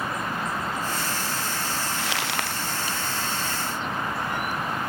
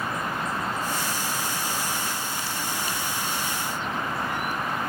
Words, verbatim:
(no speech)